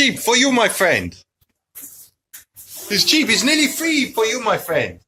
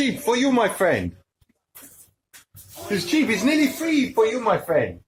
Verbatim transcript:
Cheap for you, my friend. It's cheap. It's nearly free for you, my friend.